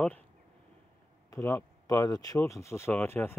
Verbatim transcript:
put up by the Children's Society, I think.